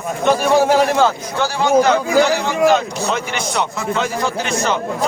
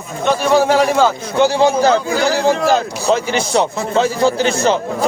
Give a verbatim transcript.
মেলানি মাছ চৌত্রিশ পঞ্চাশ পঁয়ত্রিশশো পঁয়ত্রিশ ছত্রিশশো